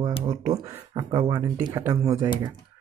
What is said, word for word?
और को आपका वारंटी ख़त्म हो जाएगा।